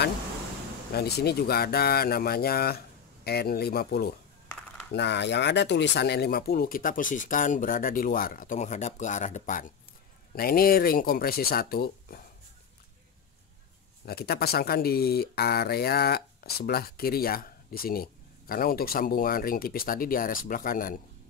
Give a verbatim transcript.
Nah, di sini juga ada namanya N lima puluh. Nah, yang ada tulisan N lima puluh kita posisikan berada di luar atau menghadap ke arah depan. Nah, ini ring kompresi satu. Nah, kita pasangkan di area sebelah kiri ya, di sini. Karena untuk sambungan ring tipis tadi di area sebelah kanan.